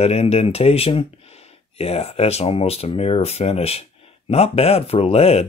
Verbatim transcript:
That indentation, yeah, that's almost a mirror finish. Not bad for lead.